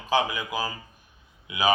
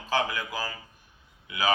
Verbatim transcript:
قبلكم